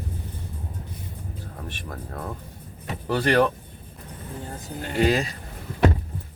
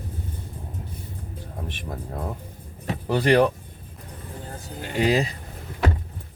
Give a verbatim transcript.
잠시만요. 어서오세요. 안녕하세요. 예.